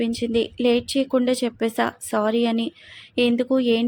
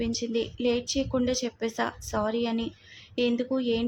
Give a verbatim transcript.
అనిపించింది. లేట్ చేయకుండా చెప్పేసా సారీ అని. ఎందుకు ఏంటి